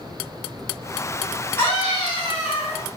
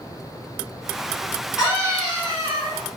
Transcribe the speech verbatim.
(no speech)